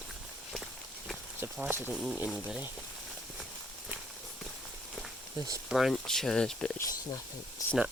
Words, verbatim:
Surprised I didn't eat anybody. This branch has a bit of snap, snap